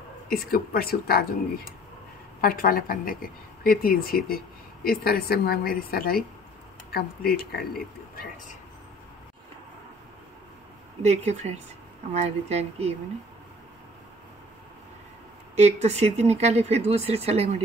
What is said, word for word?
इसके ऊपर से उतार दूंगी फर्स्ट वाले फंदे के, फिर तीन सीधे। इस तरह से मैं मेरी सिलाई कंप्लीट कर लेती हूँ फ्रेंड्स। देखिए फ्रेंड्स, हमारा डिजाइन की है मैंने, एक तो सीधी निकाली, फिर दूसरी सिलाई में